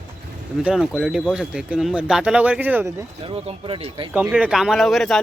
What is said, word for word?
तर मित्रांनो क्वालिटी पाहू शकता एक नंबर. दाताला वगैरे कसे जाऊ ते सर्व कंप्लीट आहे, कंप्लीट कामाला वगैरे चालू